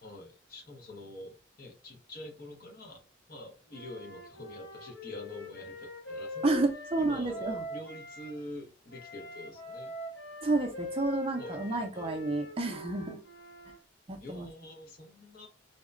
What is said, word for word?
はい。しかもその、ね、ちっちゃい頃から、まあ、医療にも興味あったし、ピアノもやりたかったから、その、そうなんまあ、ですよ。両立できてるってことですよね。そうですね。ちょうどなんはいかうまい具合にやっはい。いやてます。ー、そんな